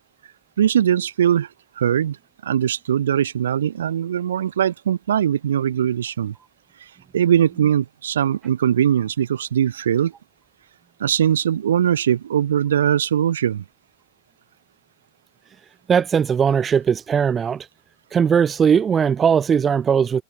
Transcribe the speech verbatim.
Residents feel heard, understood rationally, and were more inclined to comply with new regulation, even if it meant some inconvenience because they felt a sense of ownership over the solution. That sense of ownership is paramount. Conversely, when policies are imposed with